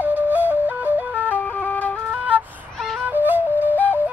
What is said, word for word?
(no speech)